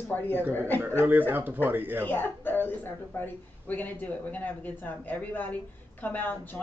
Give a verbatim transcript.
party ever. The earliest after party ever. Yeah, the earliest after party. We're gonna do it. We're gonna have a good time. Everybody come out, join